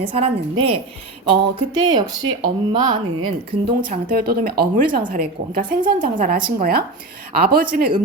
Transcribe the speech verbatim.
살았는데 어 그때 역시 엄마는 근동 장터를 떠돌며 어물 장사를 했고, 그러니까 생선 장사를 하신 거야. 아버지는 음